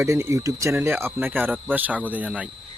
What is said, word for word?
YouTube চ্যানেলে আপনাকে আরো একবার স্বাগত জানাই।